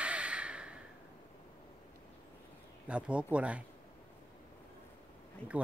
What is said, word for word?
老婆过来，你过来。